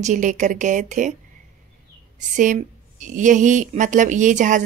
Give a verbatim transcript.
जी लेकर गए थे। सेम यही मतलब ये जहाज